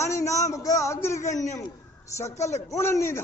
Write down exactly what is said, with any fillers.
नाम का अग्रगण्यम सकल गुण निधान।